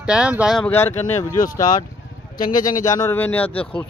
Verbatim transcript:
Time ज़ाया बगैर करने वीडियो स्टार्ट। चंगे चंगे जानवर वे आते खूब